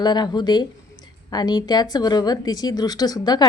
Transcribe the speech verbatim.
राहू दे आणि त्याचबरोबर तिची दृष्टसुद्धा काढ.